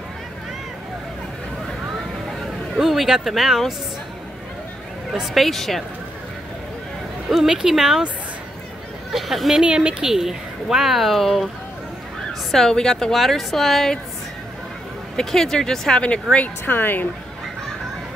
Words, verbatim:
Ooh, we got the mouse. The spaceship. Ooh, Mickey Mouse. Minnie and Mickey. Wow. So we got the water slides. The kids are just having a great time.